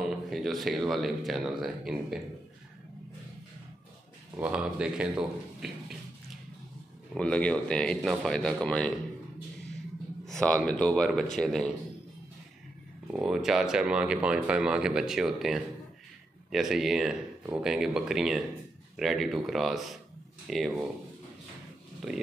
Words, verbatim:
ये जो सेल वाले चैनल्स हैं इन पे, वहाँ आप देखें तो वो लगे होते हैं इतना फ़ायदा कमाएं, साल में दो बार बच्चे दें। वो चार चार माह के पाँच पाँच माह के बच्चे होते हैं, जैसे ये हैं तो वो कहेंगे बकरी हैं रेडी टू क्रॉस, ये वो। तो ये